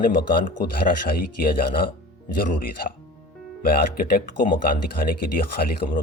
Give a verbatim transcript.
मकान को धराशायी किया जाना जरूरी था। मैं आर्किटेक्ट को मकान दिखाने के लिए खाली कमरों